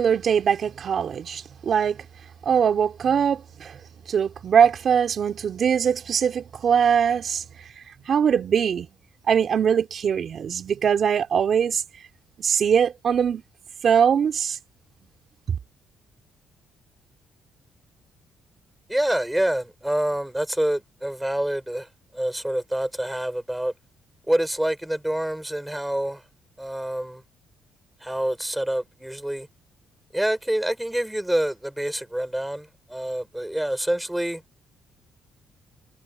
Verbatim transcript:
day back at college. Like, oh, I woke up, took breakfast, went to this specific class. How would it be? I mean, I'm really curious because I always see it on the films. Yeah, yeah. Um, that's a, a valid uh, uh, sort of thought to have about what it's like in the dorms and how um, how it's set up usually. Yeah, I can I can give you the, the basic rundown. Uh, but yeah, essentially,